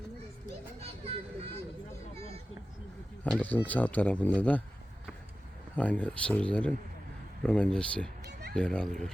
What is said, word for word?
Arasının sağ tarafında da aynı sözlerin Romencesi yer alıyor.